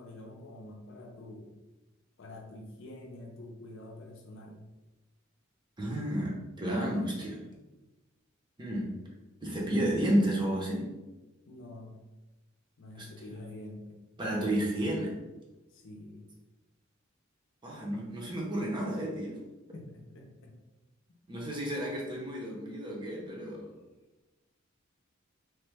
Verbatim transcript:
digamos, como más para tu, para tu higiene, tu cuidado personal. Ah, claro, hostia. Mm. ¿El cepillo de dientes o algo así? No, no es el cepillo Hostia. de dientes. Para tu higiene. Sí. Ah, no, no se me ocurre nada, eh, tío. No sé si será que estoy muy dormido o qué, pero...